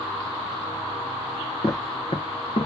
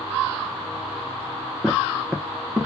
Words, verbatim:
(no speech)